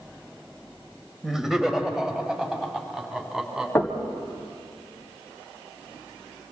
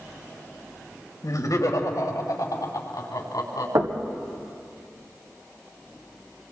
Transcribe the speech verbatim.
(no speech)